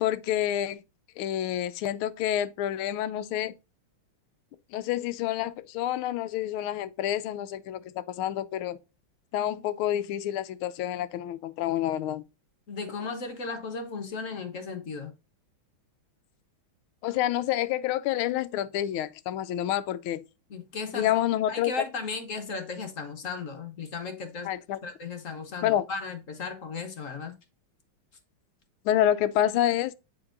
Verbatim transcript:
porque eh, siento que el problema, no sé, no sé si son las personas, no sé si son las empresas, no sé qué es lo que está pasando, pero está un poco difícil la situación en la que nos encontramos, la verdad. De cómo hacer que las cosas funcionen, ¿en qué sentido? O sea, no sé, es que creo que es la estrategia que estamos haciendo mal, porque, ¿Y ¿Qué estra- digamos, Hay nosotros, que ver también qué estrategia están usando. Explícame qué tres ah, exacto. estrategias están usando Bueno, para empezar con eso, ¿verdad? bueno, lo que pasa es